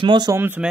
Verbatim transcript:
ऑस्मोसोम्स में